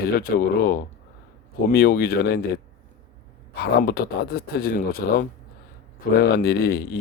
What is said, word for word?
계절적으로 봄이 오기 전에 이제 바람부터 따뜻해지는 것처럼 불행한 일이